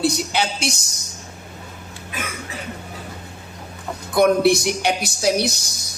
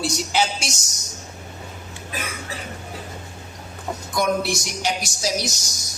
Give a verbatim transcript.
kondisi etis, kondisi epistemis,